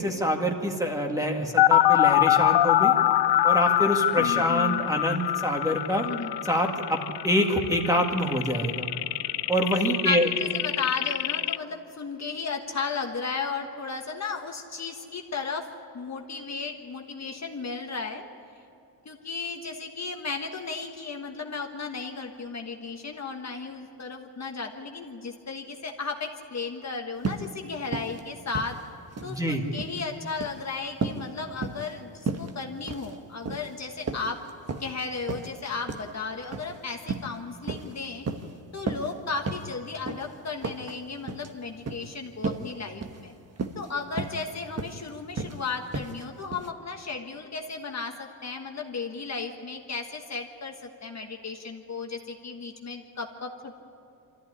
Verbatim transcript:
से सागर की सतह पे लहरें शांत हो गई और आप फिर उस प्रशांत अनंत सागर का साथ अप एक एकात्म हो जाएगा और वही आप ए जैसे बता रहे हो ना तो मतलब सुन के ही अच्छा लग रहा है और थोड़ा-सा ना उस चीज़ की तरफ मोटिवेट मोटिवेशन मिल रहा है। क्योंकि जैसे कि मैंने तो नहीं की है मतलब मैं उतना नहीं करती हूँ मेडिटेशन और ना ही उस तरफ उतना जाती हूँ। लेकिन जिस तरीके से आप एक्सप्लेन कर रहे हो ना जैसे गहराई के साथ, तो जी, सुन के ही अच्छा लग रहा है कि मतलब अगर जिसको करनी हो, अगर जैसे आप कह रहे हो, जैसे आप बता रहे हो, अगर आप ऐसे काउंसलिंग दें, तो लोग काफ़ी जल्दी अडॉप्ट करने लगेंगे मतलब मेडिटेशन को अपनी लाइफ में। तो अगर जैसे हमें शुरू में शुरुआत करनी हो, तो हम अपना शेड्यूल कैसे बना सकते हैं? मतलब डेली लाइफ में कैसे सेट कर सकते हैं मेडिटेशन को? जैसे कि बीच में कब-कब छुट